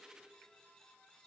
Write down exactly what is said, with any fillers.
(no speech)